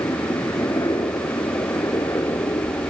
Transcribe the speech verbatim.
(no speech)